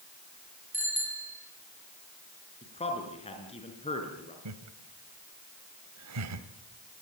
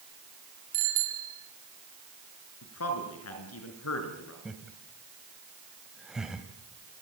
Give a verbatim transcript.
You probably haven't even heard of the rock.